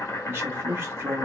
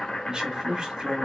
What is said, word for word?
We shall first throw